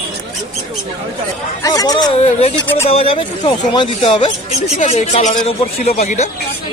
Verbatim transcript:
বড় রেডি করে দেওয়া যাবে, একটু সময় দিতে হবে। ঠিক আছে, এই কালারের ওপর ছিল পাখিটা।